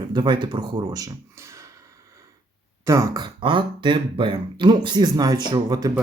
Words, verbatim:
Давайте про хороше. Так, АТБ. Ну, всі знають, що в АТБ